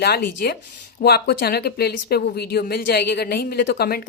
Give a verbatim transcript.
ला लीजिए, वो आपको चैनल के प्लेलिस्ट पे वो वीडियो मिल जाएगी। अगर नहीं मिले तो कमेंट